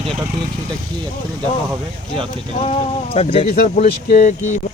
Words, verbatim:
যেটা পেয়েছি এটা কি অ্যাকচুয়ালি দেখা হবে কি আছে এটা। স্যার দেখি স্যার পুলিশকে কি